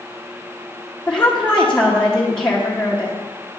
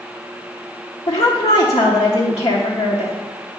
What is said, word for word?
But how could I tell that I didn't care for her a bit?